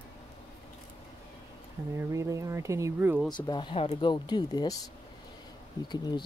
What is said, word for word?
And there really aren't any rules about how to go do this. You can use